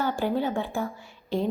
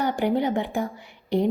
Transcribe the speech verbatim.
ప్రమీల భర్త ఏంటి